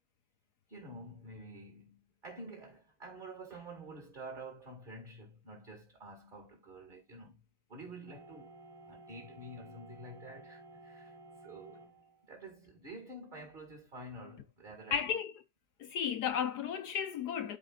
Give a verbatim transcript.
You know, maybe I think I- I'm more of a someone who would start out from friendship, not just ask out a girl. Like, you know, would you would like to uh, date me or something like that? So that is. Do you think my approach is fine, or rather I I should? think, see, the approach is good.